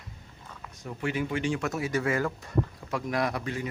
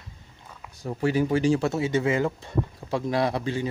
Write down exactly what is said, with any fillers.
So pwedeng pwede nyo pa itong i-develop kapag nabili nyo